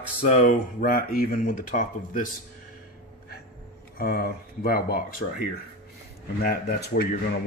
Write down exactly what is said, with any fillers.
so, right even with the top of this uh, valve box right here. And that, that's where you're going to